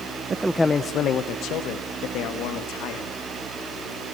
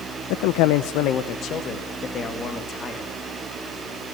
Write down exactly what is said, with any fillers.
Let them come in swimming with their children if they are warm and tired.